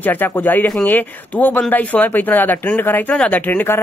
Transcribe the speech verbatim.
चर्चा को जारी रखेंगे। तो वो बंदा इस समय पे इतना ज्यादा ट्रेंड कर रहा है, इतना ज्यादा ट्रेंड कर रहा है